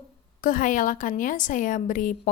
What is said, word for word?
kehayalakannya saya beri